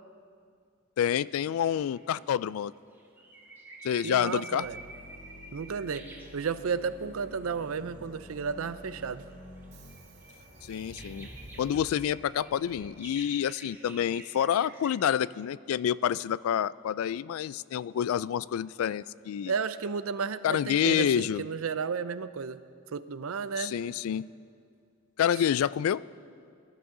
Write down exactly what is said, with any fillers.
Tem, tem um, um kartódromo. Você que já massa, andou de kart? Véio. Nunca andei. Eu já fui até pra um Cantandá uma vez, mas quando eu cheguei lá tava fechado. Sim, sim. Quando você vier pra cá, pode vir. E assim, também, fora a culinária daqui, né? Que é meio parecida com a, com a daí, mas tem alguma coisa, algumas coisas diferentes. Que... É, eu acho que muda mais... Caranguejo. Assim, porque no geral é a mesma coisa. Fruto do mar, né? Sim, sim. Caranguejo, já comeu?